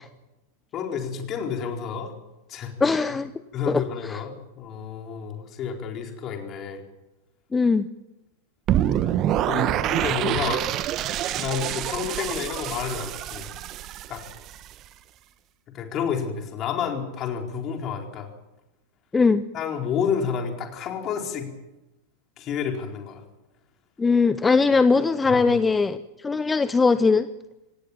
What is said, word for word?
그런데 진짜 죽겠는데 잘못하다가? 그 사람들 관해다가? 어 확실히 약간 리스크가 있네. 음. 근데 뭔가 난 그 성병이나 이런 거 말하진 않지. 딱 약간 그런 거 있으면 됐어. 나만 받으면 불공평하니까. 음. 그냥 모든 사람이 딱 한 번씩 기회를 받는 거야. 음. 아니면 모든 사람에게 초능력이 주어지는?